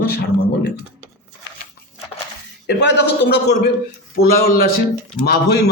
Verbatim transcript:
সারমর্ম লেখো। এরপরে দেখো তোমরা করবে প্রলয় উল্লাসী মাভৈ